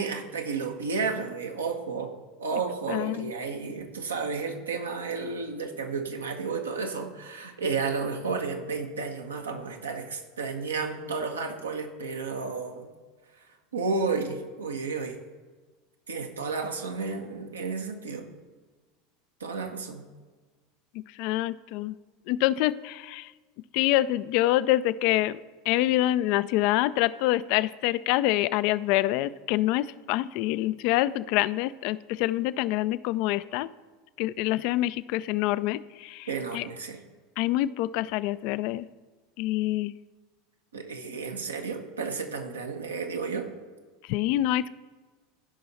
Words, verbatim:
hasta que lo pierde, ojo, ojo, Ah, y ahí tú sabes el tema del, del cambio climático y todo eso. Eh, a lo mejor en veinte años más vamos a estar extrañando los árboles, pero uy, uy, uy, uy. Tienes toda la razón en, en ese sentido, toda la razón. exacto. Entonces, sí, o sea, yo desde que he vivido en la ciudad trato de estar cerca de áreas verdes, que no es fácil. Ciudades grandes, especialmente tan grande como esta, que la Ciudad de México es enorme, Enorme, eh, sí. hay muy pocas áreas verdes. Y Eh, ¿En serio? Parece tan grande, digo yo. sí, no hay